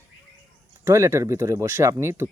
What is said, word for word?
টয়লেটের ভিতরে বসে আপনি